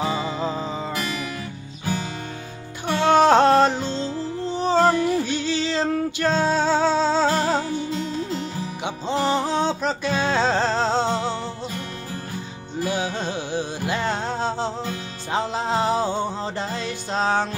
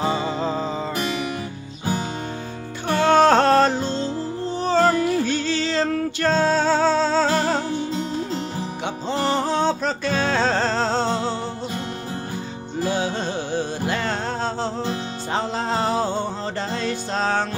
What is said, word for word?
Tha luông hiên trangกับหอพระแก้วเลิศแล้วสาวลาวเฮาได้สั่ง